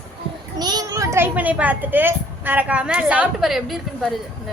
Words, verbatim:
நீங்களும் ட்ரை பண்ணி பார்த்துட்டு மறக்காம சாப்பிட்டு பாரு எப்படி இருக்குன்னு பாரு. இந்த